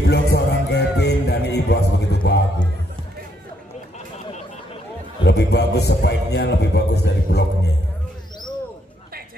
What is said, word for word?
Belum seorang Kevin dan Ibas begitu bagus. Lebih bagus spike-nya, lebih bagus dari bloknya.